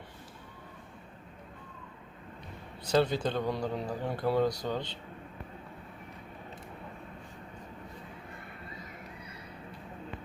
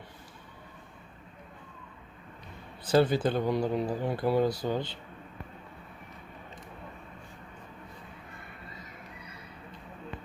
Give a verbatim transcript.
Selfie telefonlarından ön kamerası var.